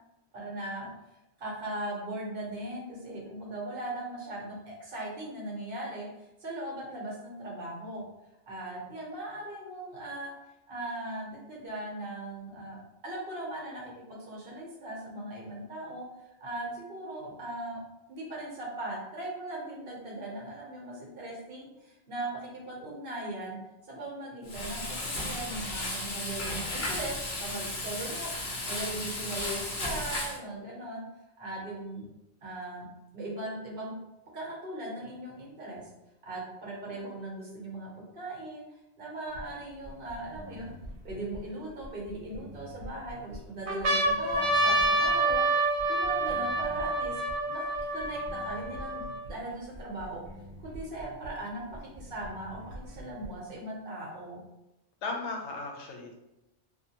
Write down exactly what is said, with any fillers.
Parang nakaka-bored na din kasi kumbaga wala lang masyadong exciting na nangyayari sa loob at labas ng trabaho. At yan, maaari mong ah, ah, dagdagan ng ah, alam ko naman na nakikipag-socialize ka sa mga ibang tao at siguro ah, hindi pa rin sapat. Try mo lang din dagdagan ng alam mo yung mas interesting na pakikipag-ugnayan sa pamamagitan ng pagsasabi ng mga magagandang interes kapag sabi mo, nag-iisingalis ka, mga ganon. At yung ah, may iba't ibang pagkakatulad ng inyong interes at pare-pareho ng gusto niyo mga pagkain na maaari yung ah, alam mo yun, pwede mong iluto, pwede iluto sa bahay, tapos padadala mo sa bahay, sa trabaho, yung mga ganon para at least nakikonnecta ka, hindi lang dahil doon sa trabaho, kundi sa paraan ng pakikisama o pakikisalamuha sa ibang tao. Tama ka actually.